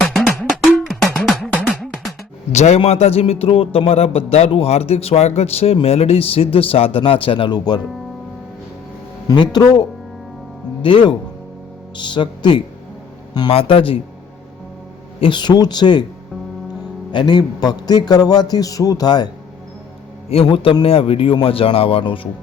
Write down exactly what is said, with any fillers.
જય માતાજી મિત્રો, તમારા બધાનું હાર્દિક સ્વાગત છે મેલડી સિદ્ધ સાધના ચેનલ ઉપર। મિત્રો, દેવ શક્તિ માતાજી એ શું છે, એની ભક્તિ કરવાથી શું થાય એ હું તમને આ વિડીયોમાં જણાવવાનો છું।